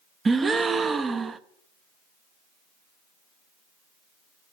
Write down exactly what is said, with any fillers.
(no speech)